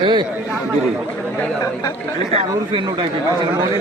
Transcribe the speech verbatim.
Eh,